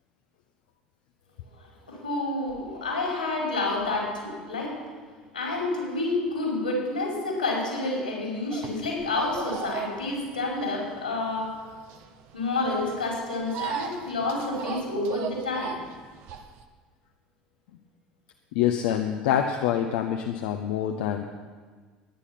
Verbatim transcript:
Oh, I had loved that too. Like, and we could witness the cultural evolutions, like our societies develop uh, morals, customs, and philosophies over the time. Yes, and that's why ambitions are more than